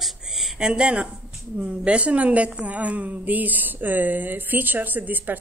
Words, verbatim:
And then uh, based on that, on these uh, features, this